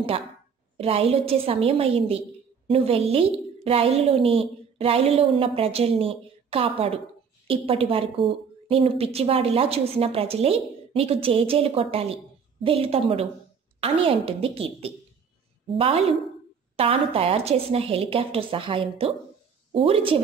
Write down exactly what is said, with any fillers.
రైలు వచ్చే సమయం అయ్యింది. నువ్వెళ్ళి రైలులోని రైలులో ఉన్న ప్రజల్ని కాపాడు. ఇప్పటి వరకు నిన్ను పిచ్చివాడిలా చూసిన ప్రజలే నీకు జేజేలు కొట్టాలి. వెళ్ళు తమ్ముడు అని అంటుంది కీర్తి. బాలు తాను తయారు చేసిన హెలికాప్టర్ సహాయంతో ఊరి చివరి